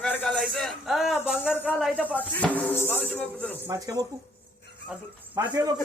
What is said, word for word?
బంగారు అయితే బంగారు కాలు అయితే మంచిగా మొక్కు మంచిగా మొక్కు